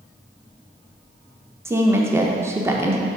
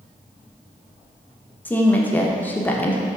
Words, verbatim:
zien met je super